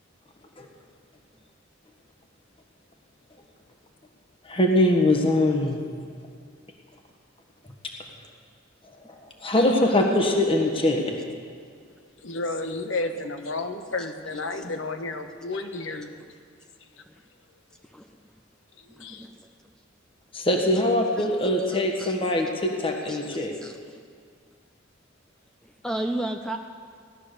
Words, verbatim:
Her name was, um, how the fuck I pushed it in the chat? Girl, you asking the wrong person. I ain't been on here in four years. Sexy, how I put uh, tag somebody TikTok in the chat? Uh, you gotta copy.